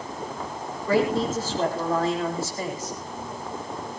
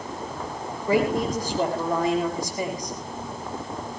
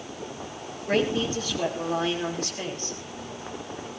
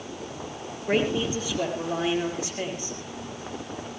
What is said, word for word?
Great needs of sweat were running out of his face.